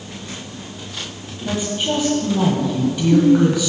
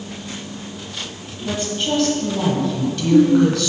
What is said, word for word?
But just money, dear good